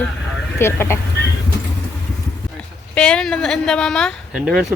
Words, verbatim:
തീർക്കട്ടെ. പേരെന്താ എന്താ മാമ? എൻ്റെ പേര്